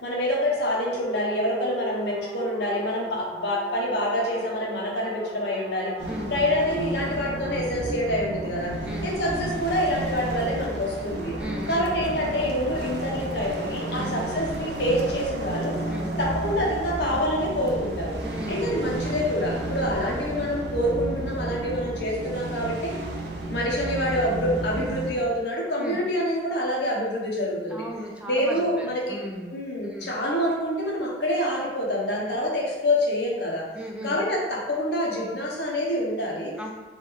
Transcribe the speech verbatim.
మనం ఏదో ఒకటి సాధించి ఉండాలి. ఎవరో ఒకళ్ళు మనల్ని మెచ్చుకొని ఉండాలి. మనం బ బ పని బాగా చేసామని మనకు అనిపించడం అయి ఉండాలి. హ్మ్. ప్రైడ్ అనేది ఇలాంటి వాటితోనే అసోసియేట్ అయి ఉంటుంది కదా! హ్మ్. అండ్ సక్సెస్ కూడా ఇలాంటి వాటి వల్లే మనకు వస్తుంది. హ్మ్. కాబట్టి ఏంటంటే ఈ రెండు ఇంటర్లింక్ అయిపోయి ఆ సక్సెస్‌ని టేస్ట్ చేసిన వాళ్ళు తప్పున్నదిగా కావాలని కోరుకుంటారు. అయితే అది మంచిదే కూడా. ఇప్పుడు అలాంటివి మనం కోరుకుంటున్నాం, అలాంటివి మనం చేస్తున్నాం కాబట్టి మనిషి అనేవాడు అభి అభివృద్ధి అవుతున్నాడు. కమ్యూనిటీ అనేది కూడా అలాగే అభివృద్ధి జరుగుతుంది. అవును. చాలా బా లేదు చెప్పారు. మనకి హ్మ్. హ్మ్. హ్మ్. చాలు అనుకుంటే మనం అక్కడే ఆగిపోతాం. దాని తర్వాత ఎక్స్‌ప్లోర్ చెయ్యం కదా! హ్మ్. హ్మ్. కాబట్టి అది తప్పకుండా ఆ జిజ్ఞాస అనేది ఉండాలి. అవును.